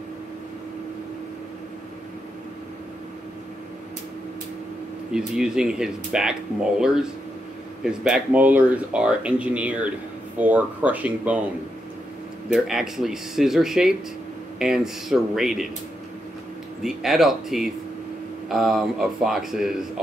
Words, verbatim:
He's using his back molars. His back molars are engineered for crushing bone. They're actually scissor-shaped and serrated. The adult teeth um, of foxes